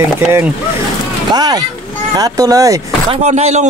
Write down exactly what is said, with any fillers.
เก่งๆไปครับตัวเลยบางคนให้ลง